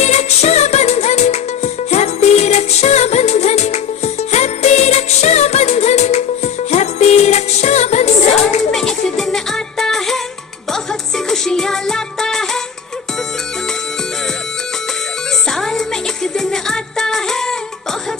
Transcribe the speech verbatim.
Rakshabandhan happy Rakshabandhan happy Rakshabandhan happy Rakshabandhan. साल में एक दिन आता है बहुत सी खुशियाँ लाता है। साल में एक दिन आता है बहुत